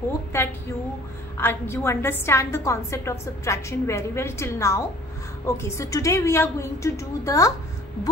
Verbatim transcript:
hope that you are you understand the concept of subtraction very well till now. Okay, so today we are going to do the